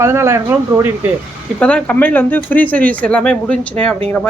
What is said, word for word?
பதினாலாயிரம் கிலோமீட்டர் ஓடி இருக்குது. இப்போ தான் கம்பெனியில் வந்து ஃப்ரீ சர்வீஸ் எல்லாமே முடிஞ்சுனே அப்படிங்கிற மாதிரி